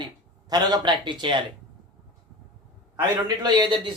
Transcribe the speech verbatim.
త్వరగా ప్రాక్టీస్ చేయాలి. అవి రెండిట్లో ఏదైతే